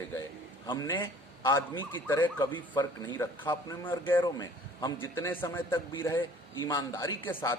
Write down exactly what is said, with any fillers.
गए। हमने आदमी की तरह कभी फर्क नहीं रखा अपने में और गैरों में। हम जितने समय तक भी रहे ईमानदारी के साथ